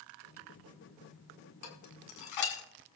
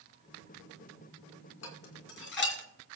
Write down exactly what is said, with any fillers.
(no speech)